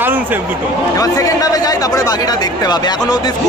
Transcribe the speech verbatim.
দারুণ সেফ দুটো। এবার সেকেন্ড হাফে যাই, তারপরে বাকিটা দেখতে পাবে। এখনো অবধি